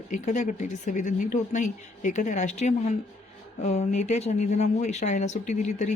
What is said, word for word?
एखाद्या घटनेची संवेदन नीट होत नाही. एखाद्या राष्ट्रीय महान नेत्याच्या निधनामुळे शाळेला सुट्टी दिली तरी